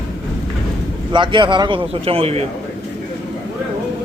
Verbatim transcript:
ਲੱਗ ਗਿਆ ਸਾਰਾ ਕੁਝ ਸੁੱਚਾ ਹੋਈ ਵੀ